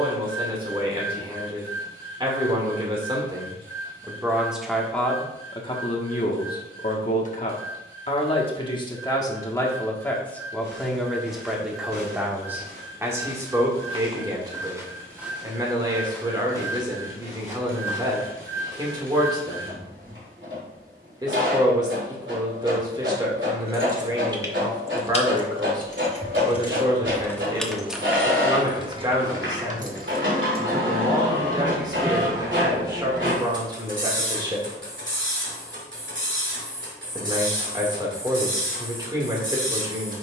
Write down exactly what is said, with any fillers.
No one will send us away empty-handed. Everyone will give us something. A bronze tripod, a couple of mules, or a gold cup. Our lights produced a thousand delightful effects while playing over these brightly colored boughs. As he spoke, day began to break, and Menelaus, who had already risen, leaving Helen in bed, came towards them. His quarrel was the equal of those fished up from the Mediterranean off the Barbary coast, or the shores of Italy, none of its boundaries settled. He took a long and deadly spear with a head sharply bronze from the deck of the ship. At night I slept poorly, and between my fitful dreams